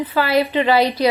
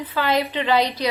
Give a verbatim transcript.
five to write your